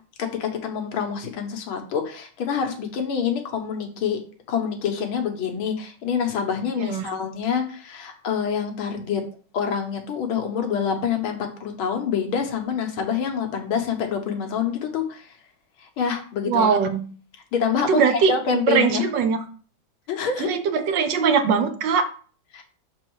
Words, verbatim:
ketika kita mempromosikan sesuatu, kita harus bikin nih, ini komuniki communication-nya begini, ini nasabahnya Iya. misalnya, eee, yang target orangnya tuh udah umur dua puluh delapan sampai empat puluh tahun, beda sama nasabah yang delapan belas sampai dua puluh lima tahun gitu tuh. Yah, begitulah. Wow, Ditambah itu aku berarti nge-handle campaign-nya. range-nya banyak. Enggak, itu berarti range-nya banyak banget, Kak.